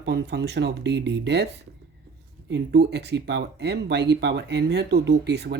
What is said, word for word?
upon function of D D dash into x की power M, Y की power N में है तो दो केस बने